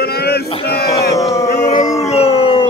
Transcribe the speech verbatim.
¡Buena esa!